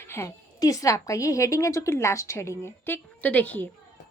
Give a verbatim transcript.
है। तीसरा आपका ये हेडिंग है जो कि लास्ट हेडिंग है, ठीक। तो देखिए